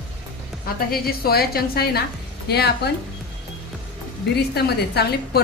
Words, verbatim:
आता हे जे सोया चंक्स आहे ना, हे आपण बिरिस्तामध्ये चांगले